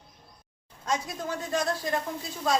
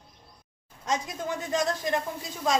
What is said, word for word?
আজকে তোমাদের দাদা সেরকম কিছু